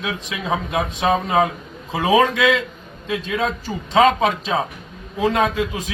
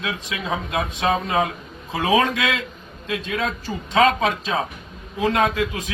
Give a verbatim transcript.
ਸਿੰਘ ਹਮਦਰਦ ਸਾਹਿਬ ਨਾਲ ਖਲੋਣਗੇ ਤੇ ਜਿਹੜਾ ਝੂਠਾ ਪਰਚਾ ਉਹਨਾਂ ਤੇ ਤੁਸੀਂ